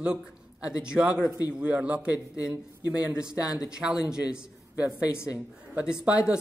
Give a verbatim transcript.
look at the geography we are located in, you may understand the challenges we are facing. But despite those